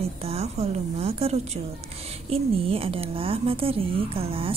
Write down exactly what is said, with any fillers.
Volume kerucut. Ini adalah materi kelas